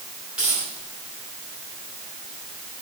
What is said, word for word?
(no speech)